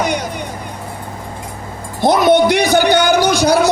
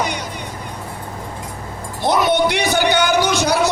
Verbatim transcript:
ਹੁਣ ਮੋਦੀ ਸਰਕਾਰ ਨੂੰ ਸ਼ਰਮ